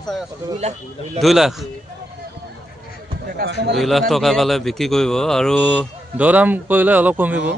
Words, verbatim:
দুই লাখ দুই লাখ টকা পালে বিক্ৰী কৰিব আৰু দৰাম কৰিলে অলপ কমিব।